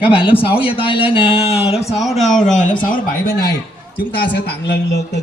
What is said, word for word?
Các bạn lớp sáu giơ tay lên nè. Lớp sáu đâu rồi? Lớp sáu lớp bảy bên này. Chúng ta sẽ tặng lần lượt từ